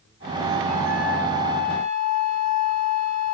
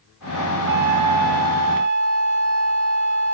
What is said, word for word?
(no speech)